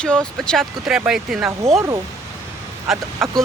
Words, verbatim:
що спочатку треба йти нагору, а, а коли